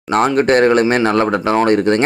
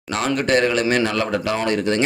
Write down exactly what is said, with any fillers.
நான்கு டயர்களுமே நல்ல டட்டனோடு இருக்குதுங்க.